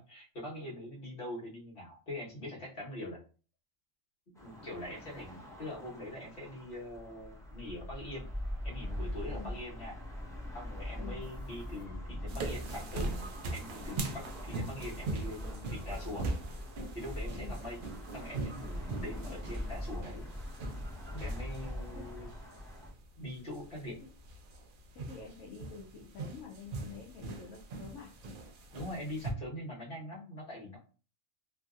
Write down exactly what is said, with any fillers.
Cái bác nhiên đấy đi đâu thì đi như nào, thế em chỉ biết là chắc chắn một điều là kiểu là em sẽ phải, tức là hôm đấy là em sẽ đi ờ, nghỉ ở Bắc Yên, em nghỉ một buổi tối ở Bắc Yên nha, xong rồi em mới đi từ thị trấn Bắc Yên Bắc tới, em từ Bắc thị trấn Bắc Yên em đi tỉnh Tà Xùa, thì lúc đấy em sẽ gặp mây, xong rồi em sẽ đến ở trên Tà Xùa này, em mới đi chỗ các điểm. Thế thì em phải đi từ thị trấn mà lên trên đấy phải từ rất sớm à? Đúng rồi, em đi sáng sớm nhưng mà nó nhanh lắm, nó tại vì nó